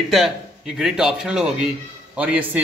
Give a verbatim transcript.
grit है, ये grit optional होगी और ये